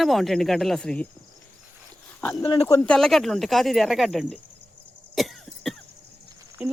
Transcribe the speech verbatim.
బాగుంటాయండి గడ్డలు అసలు. అందులో కొన్ని తెల్లగడ్డలు ఉంటాయి, కాదు ఇది ఎర్రగడ్డ అండి.